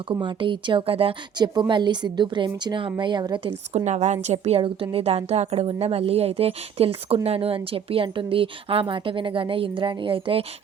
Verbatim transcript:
నాకు మాట ఇచ్చావు కదా, చెప్పు మళ్ళీ సిద్ధు ప్రేమించిన అమ్మాయి ఎవరో తెలుసుకున్నావా అని చెప్పి అడుగుతుంది. దాంతో అక్కడ ఉన్న మళ్ళీ అయితే తెలుసుకున్నాను అని చెప్పి అంటుంది. ఆ మాట వినగానే ఇంద్రాణి అయితే